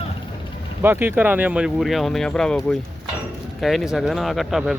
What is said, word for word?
बाकी घरां ਦੀਆਂ ਮਜਬੂਰੀਆਂ ਹੁੰਦੀਆਂ ਭਰਾਵਾ, ਕੋਈ ਕਹਿ ਨਹੀਂ ਸਕਦਾ ना। आ घट्टा फिर